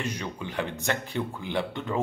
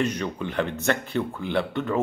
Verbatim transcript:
وكلها بتزكي وكلها بتدعو